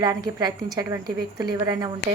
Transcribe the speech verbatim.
దానికి ప్రయత్నించేటువంటి వ్యక్తులు ఎవరైనా ఉంటే